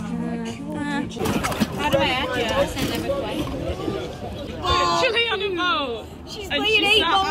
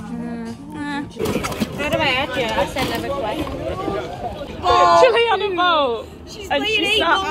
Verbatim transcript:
How do I add you? I'll send them a question. Chili on the boat. She's waiting.